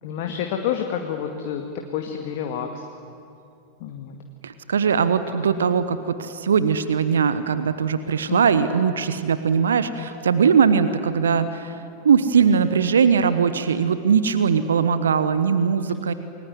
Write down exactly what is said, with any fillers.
Понимаешь, это тоже как бы вот, э, такой себе релакс. Вот. Скажи, а вот до того, как вот с сегодняшнего дня, когда ты уже пришла и лучше себя понимаешь, у тя были моменты, когда, ну, сильное напряжение рабочее и вот ничего не помогало: ни музыка